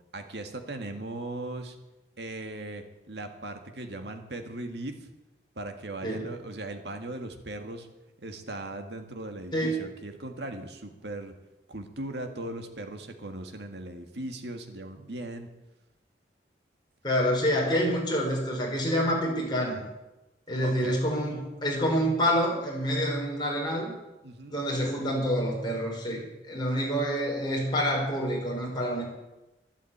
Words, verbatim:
Aquí hasta tenemos eh, la parte que llaman Pet Relief para que vayan, Sí, o sea, el baño de los perros está dentro del edificio. sí, Aquí al contrario, es súper cultura, todos los perros se conocen en el edificio, se llevan bien. claro, sí, aquí hay muchos de estos. Aquí se llama pipicán. Es Ok. decir, es como un, es como un palo en medio de un arenal Ujú. donde se juntan todos los perros, sí. Lo único que es para el público, no es para